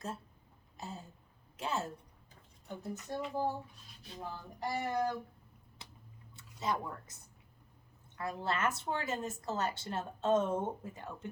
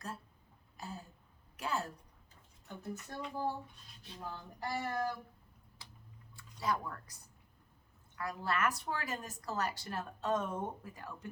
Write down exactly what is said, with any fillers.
G, O, go. Open syllable, long O. That works. Our last word in this collection of O with the open